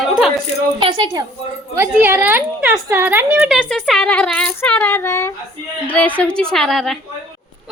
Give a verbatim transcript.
सारारा सारारा dress हूँ सारारा